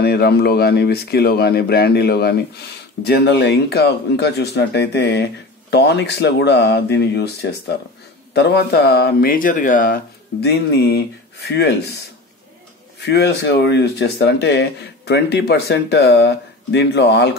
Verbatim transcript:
కానీ రమ్లో కానీ విస్కీలో కానీ బ్రాండీలో కానీ జనరల్గా ఇంకా ఇంకా చూసినట్టయితే టానిక్స్లో కూడా దీన్ని యూజ్ చేస్తారు. తర్వాత మేజర్గా దీన్ని ఫ్యూయల్స్ ఫ్యూయల్స్గా కూడా యూజ్ చేస్తారు. అంటే ట్వంటీ పర్సెంట్ దీంట్లో ఆల్కహాల్